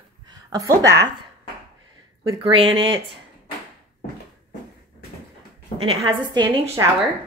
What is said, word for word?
a full bath with granite, and it has a standing shower.